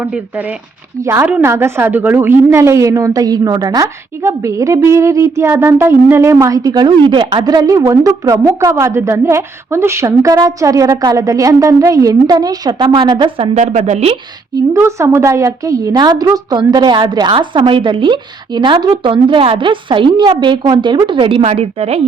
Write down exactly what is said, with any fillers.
ಕೊಂಡಿರ್ತಾರೆ. ಯಾರು ನಾಗಸಾಧುಗಳು, ಹಿನ್ನೆಲೆ ಏನು ಅಂತ ಈಗ ನೋಡೋಣ. ಈಗ ಬೇರೆ ಬೇರೆ ರೀತಿಯಾದಂಥ ಹಿನ್ನೆಲೆ ಮಾಹಿತಿಗಳು ಇದೆ. ಅದರಲ್ಲಿ ಒಂದು ಪ್ರಮುಖವಾದದಂದ್ರೆ ಒಂದು ಶಂಕರಾಚಾರ್ಯರ ಕಾಲದಲ್ಲಿ ಅಂತಂದ್ರೆ ಎಂಟನೇ ಶತಮಾನದ ಸಂದರ್ಭದಲ್ಲಿ ಹಿಂದೂ ಸಮುದಾಯಕ್ಕೆ ಏನಾದ್ರೂ ತೊಂದರೆ ಆದ್ರೆ, ಆ ಸಮಯದಲ್ಲಿ ಏನಾದ್ರೂ ತೊಂದರೆ ಆದ್ರೆ ಸೈನ್ಯ ಬೇಕು ಅಂತ ಹೇಳ್ಬಿಟ್ಟು ರೆಡಿ ಮಾಡಿರ್ತಾರೆ.